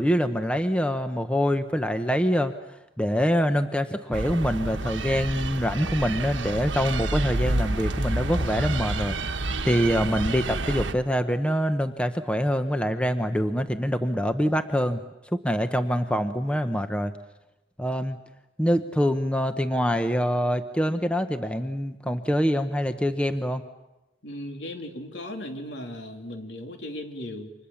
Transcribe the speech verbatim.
Chủ yếu là mình lấy, ơ, mồ hôi với lại lấy, ơ, để, ơ, nâng cao sức khỏe của mình và thời gian rảnh của mình á, để sau một cái thời gian làm việc của mình đã vất vả, đã mệt rồi, thì, ờ, mình đi tập thể dục thể thao để nó nâng cao sức khỏe hơn, với lại ra ngoài đường á thì nó cũng đỡ bí bách hơn, suốt ngày ở trong văn phòng cũng rất là mệt rồi. Ờm, như thường, ờ, thì ngoài, ờ, chơi mấy cái đó thì bạn còn chơi gì hông hay là chơi game đồ hông? Ừm, game thì cũng có nè, nhưng mà mình thì hổng có chơi game nhiều.